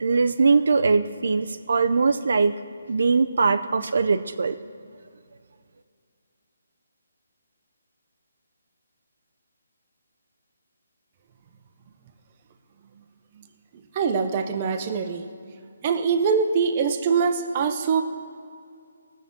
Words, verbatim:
Listening to it feels almost like being part of a ritual. I love that imaginary. And even the instruments are so